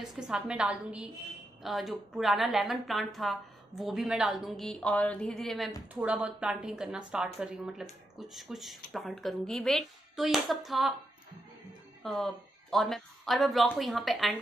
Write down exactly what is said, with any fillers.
इसके साथ में डाल दूंगी जो पुराना लेमन प्लांट था वो भी मैं डाल दूंगी, और धीरे धीरे मैं थोड़ा बहुत प्लांटिंग करना स्टार्ट कर रही हूँ, मतलब कुछ कुछ प्लांट करूँगी। वेट, तो ये सब था आ, और मैं और मैं ब्लॉग को यहाँ पे एंड